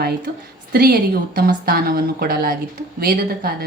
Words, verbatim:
ಆಯಿತು. ಸ್ತ್ರೀಯರಿಗೆ ಉತ್ತಮ ಸ್ಥಾನವನ್ನು ಕೊಡಲಾಗಿತ್ತು. ವೇದದ ಕಾಲ